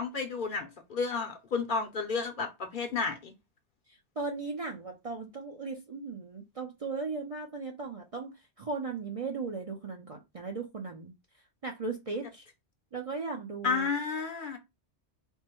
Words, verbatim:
ต้องไปดูหนังสักเรื่องอะคุณตองจะเลือกแบบประเภทไหนตอนนี้หนังแบบตองต้องลิสต์ตองตัวเยอะมากตอนนี้ตองอ่ะต้องโคนันยังไม่ได้ดูเลยดูโคนันก่อนอยากได้ดูโคนันอยากดูสติชแล้วก็อยากดูอ่า